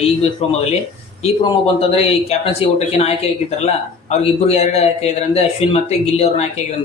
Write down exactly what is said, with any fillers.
ಈಗ ಪ್ರೋಮೋದಲ್ಲಿ ಈ ಪ್ರೋಮೋ ಬಂತಂದ್ರೆ ಈ ಕ್ಯಾಪ್ಟನ್ಸಿ ಓಟಕ್ಕೆ ಆಯ್ಕೆ ಆಗಿರ್ತಾರಲ್ಲ ಅವ್ರಿಗೆ ಇಬ್ಬರು ಎರಡು ಆಯ್ಕೆ ಆಗಿದ್ರೆ ಅಂದ್ರೆ ಅಶ್ವಿನ್ ಮತ್ತೆ ಗಿಲ್ಲಿ ಅವ್ರನ್ನ ಆಯ್ಕೆ ಆಗಿದ್ರೆ